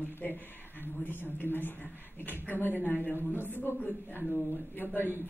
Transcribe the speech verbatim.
ってあのオーディションを受けました。で結果までの間はものすごくあのやっぱり